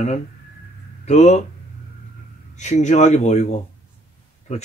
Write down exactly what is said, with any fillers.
더 싱싱하게 보이고